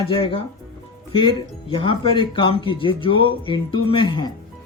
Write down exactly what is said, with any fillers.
आ जाएगा। फिर यहाँ पर एक काम कीजिए, जो इनटू में है